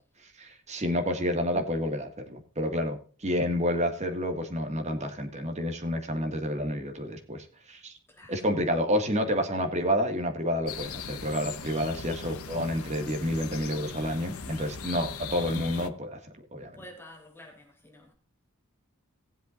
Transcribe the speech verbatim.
Si no consigues la nota, puedes volver a hacerlo. Pero claro, ¿quién vuelve a hacerlo? Pues no, no tanta gente, ¿no? Tienes un examen antes de verano y otro después. Es complicado. O si no, te vas a una privada y una privada lo puedes hacer. Pero claro, las privadas ya son entre diez mil y veinte mil euros al año. Entonces, no, a todo el mundo puede hacerlo, obviamente. Puede pagarlo, claro, me imagino.